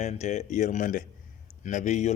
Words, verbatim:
yërmande nabiyul